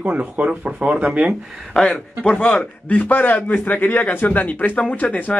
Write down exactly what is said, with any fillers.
con los coros, por favor, también. A ver, por favor, dispara nuestra querida canción, Dani. Presta mucha atención a